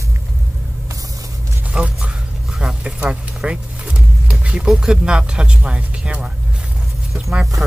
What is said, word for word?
Oh crap, if I break... People could not touch my camera. This is my part.